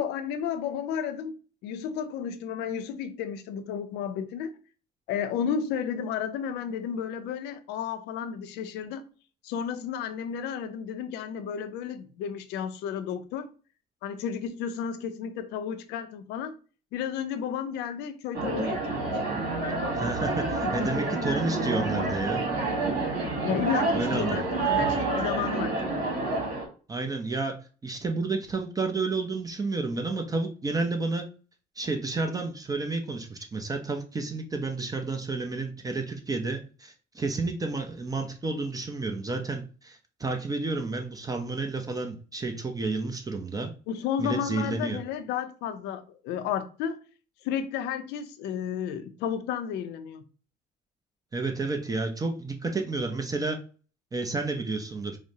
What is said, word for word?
Annemi babamı aradım. Yusuf'la konuştum hemen. Yusuf ilk demişti bu tavuk muhabbetine. Ee, onu söyledim, aradım hemen, dedim böyle böyle, aa falan dedi, şaşırdı. Sonrasında annemleri aradım, dedim ki anne böyle böyle demiş Cansu'lara doktor. Hani çocuk istiyorsanız kesinlikle tavuğu çıkartın falan. Biraz önce babam geldi, köy tavuğu getirmiş. E demek ki tohum istiyor onlar da ya. Öyle anladım. Aynen ya, işte buradaki tavuklarda öyle olduğunu düşünmüyorum ben, ama tavuk genelde bana şey, dışarıdan söylemeyi konuşmuştuk mesela. Tavuk kesinlikle ben dışarıdan söylemenin hele Türkiye'de kesinlikle ma- mantıklı olduğunu düşünmüyorum. Zaten takip ediyorum ben, bu salmonella falan şey çok yayılmış durumda. Bu son Millet zamanlarda zehirleniyor. hele daha fazla e, arttı. Sürekli herkes e, tavuktan zehirleniyor. Evet evet ya, çok dikkat etmiyorlar. Mesela e, sen de biliyorsundur.